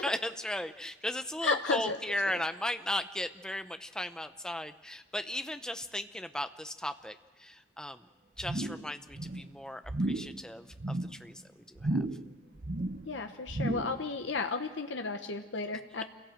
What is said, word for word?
That's right, 'cause it's a little cold here, and I might not get very much time outside. But even just thinking about this topic, um, just reminds me to be more appreciative of the trees that we do have. Yeah, for sure. Well, I'll be yeah, I'll be thinking about you later.